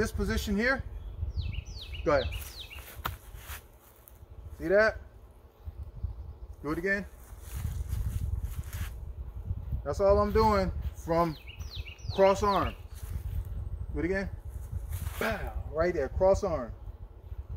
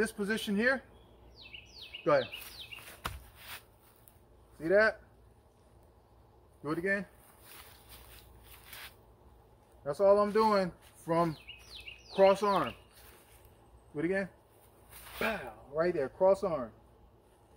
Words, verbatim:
This position here. Go ahead. See that? Do it again. That's all I'm doing from cross arm. Do it again. Bow. Right there, cross arm.